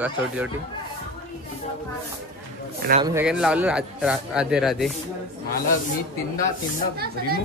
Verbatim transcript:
छोटी छोटी आणि आम्ही सगळ्यांनी लावलं राधे राधे. मला मी तीनदा तीनदा